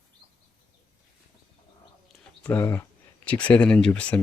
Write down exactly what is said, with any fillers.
ఇప్పుడు చిక్స్ అయితే నేను చూపిస్తాను.